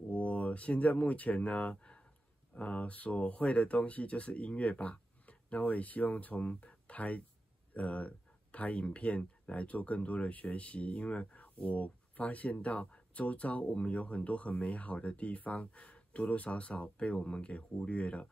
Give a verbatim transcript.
我现在目前呢，呃，所会的东西就是音乐吧。那我也希望从拍，呃，拍影片来做更多的学习，因为我发现到周遭我们有很多很美好的地方，多多少少被我们给忽略了。